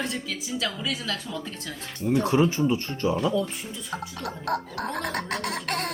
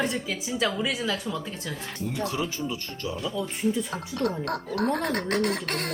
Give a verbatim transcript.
보여줄게. 진짜 오리지널 춤 어떻게 추는지. 우미 그런 춤도 출 줄 알아? 어 진짜 잘 추더라니. 얼마나 놀랐는지 몰라.